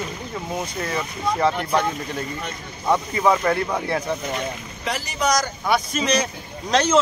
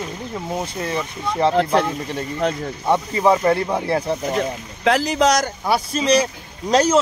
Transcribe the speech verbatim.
जो मुंह से और से आपकी बाजी निकलेगी। अब की बार पहली बार ऐसा करवाया हमने, पहली बार अस्सी में नहीं